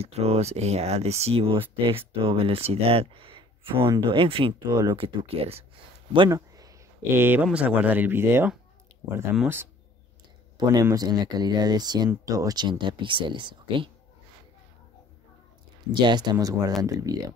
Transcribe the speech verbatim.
filtros, eh, adhesivos, texto, velocidad, fondo, en fin, todo lo que tú quieras. Bueno, eh, vamos a guardar el video. Guardamos. Ponemos en la calidad de ciento ochenta píxeles, ¿ok? Ya estamos guardando el video.